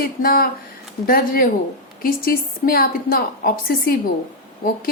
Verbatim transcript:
इतना डर रहे हो, किस चीज में आप इतना ऑब्सेसिव हो, ओके।